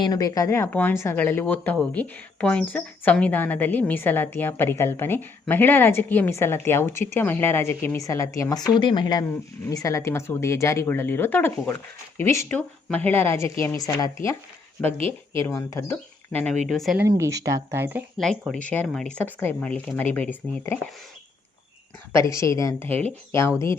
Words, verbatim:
ಏನು ಬೇಕಾದರೆ ಆ ಪಾಯಿಂಟ್ಸ್ಗಳಲ್ಲಿ ಓದ್ತಾ ಹೋಗಿ. ಪಾಯಿಂಟ್ಸ್: ಸಂವಿಧಾನದಲ್ಲಿ ಮೀಸಲಾತಿಯ ಪರಿಕಲ್ಪನೆ, ಮಹಿಳಾ ರಾಜಕೀಯ ಮೀಸಲಾತಿಯ ಔಚಿತ್ಯ, ಮಹಿಳಾ ರಾಜಕೀಯ ಮೀಸಲಾತಿಯ ಮಸೂದೆ, ಮಹಿಳಾ ಮೀಸಲಾತಿ ಮಸೂದೆಯ ಜಾರಿಗೊಳ್ಳಲಿರುವ ತೊಡಕುಗಳು. ಇವಿಷ್ಟು ಮಹಿಳಾ ರಾಜಕೀಯ ಮೀಸಲಾತಿಯ ಬಗ್ಗೆ ಇರುವಂಥದ್ದು. ನನ್ನ ವೀಡಿಯೋಸ್ ಎಲ್ಲ ನಿಮಗೆ ಇಷ್ಟ ಆಗ್ತಾ ಇದ್ದರೆ ಲೈಕ್ ಕೊಡಿ, ಶೇರ್ ಮಾಡಿ, ಸಬ್ಸ್ಕ್ರೈಬ್ ಮಾಡಲಿಕ್ಕೆ ಮರಿಬೇಡಿ ಸ್ನೇಹಿತರೆ. ಪರೀಕ್ಷೆ ಇದೆ ಅಂತ ಹೇಳಿ ಯಾವುದೇ